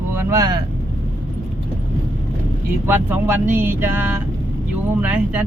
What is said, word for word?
ดูกันว่าอีกวันสองวันนี้จะอยู่มุมไหนจะ